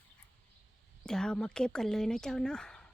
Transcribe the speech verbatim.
เดี๋ยวเรามาเก็บกันเลยนะเจ้าเนาะ